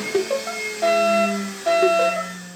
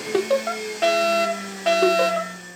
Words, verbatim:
(no speech)